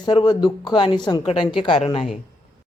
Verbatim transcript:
सर्व दुःख आणि संकटांचे कारण आहे.